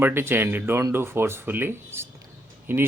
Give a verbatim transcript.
బట్టి చేయండి. Don't do forcefully.